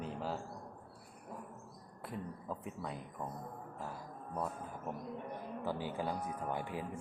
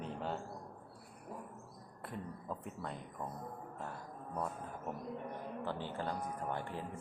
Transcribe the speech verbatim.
นี่มาขึ้นออฟฟิศใหม่ของอ่าบอสนะครับผมตอนนี้กำลังสิถวายเพลง